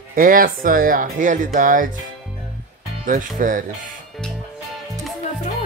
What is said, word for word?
Essa é a realidade das férias.